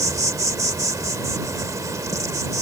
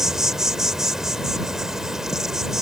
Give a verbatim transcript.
(no speech)